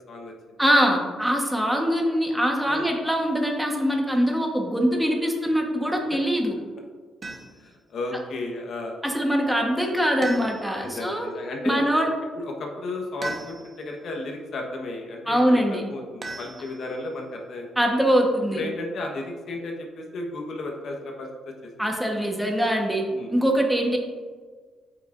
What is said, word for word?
సాంగొచ్చింది. ఆ! ఆ సాంగుని ఆ సాంగ్ హ్మ్. ఎట్లా ఉంటదంటే అసలు మనకి అందులో ఒక గొంతు వినిపిస్తున్నట్టు గూడా తెలీదు. అ ఓకే. ఆ! అసలు మనకు అర్థం కాదన్నమాట. సో, నిజంగా. నిజంగా. అంటే మనోడ్ ఇప్పుడు ఒకప్పుడు సాంగ్స్ వింటుంటే గనుక లిరిక్స్ అర్థమయ్యేయి. అంటే అవునండి. మనకర్థమవుతుంది. పలికే విధానంలో మనకర్థమైతుంది. అర్థమవుతుంది. ఇప్పుడేంటంటే ఆ లిరిక్స్ ఏంటి అని చెప్పేసి గూగుల్‌లో వెతకాల్సిన పరిస్థితొచ్చేసింది. అసలు నిజంగా అండి. హ్మ్. ఇంకొకటేంటి